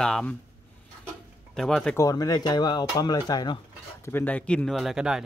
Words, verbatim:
สามแต่ว่าแต่ก่อนไม่แน่ใจว่าเอาปั๊มอะไรใส่เนาะจะเป็นไดกินหรืออะไรก็ได้